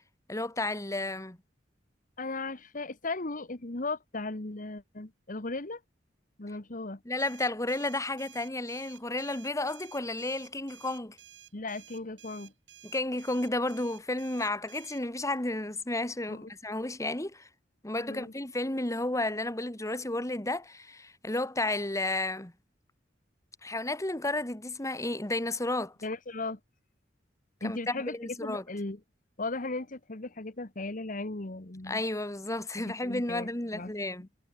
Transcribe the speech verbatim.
اللي هو بتاع ال انا عارفاه، استني، اللي هو بتاع ال- الغوريلا، ولا مش هو؟ لا لا، بتاع الغوريلا ده حاجة تانية، اللي هي الغوريلا البيضاء قصدك، ولا اللي هي الكينج كونج؟ لا، كينج كونج. كينج كونج ده برضو فيلم ما اعتقدش ان مفيش حد ما سمعش ما سمعهوش يعني. وبرضو كان مم. في الفيلم اللي هو اللي انا بقولك جوراسي وورلد ده، اللي هو بتاع ال- الحيوانات اللي انقرضت دي، اسمها ايه، الديناصورات. ديناصورات. كان انت بتاع بتحبي الحاجات ال... الديناصورات. ال... واضح ان انت بتحبي الحاجات الخيال العلمي وال... ايوه بالظبط بحب النوع ده من الفانتازيا. الافلام.